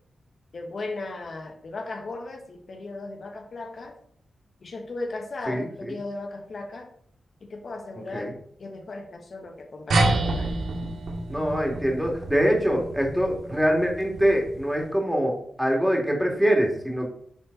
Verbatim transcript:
de buena, de vacas gordas y periodos de vacas flacas, y yo estuve casada sí, en sí. periodos de vacas flacas, y te puedo asegurar okay. que es mejor estar solo que acompañado. No, entiendo. De hecho, esto realmente no es como algo de qué prefieres, sino